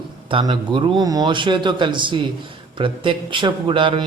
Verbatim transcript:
తన గురువు మోషేతో కలిసి ప్రత్యక్షపు గుడారం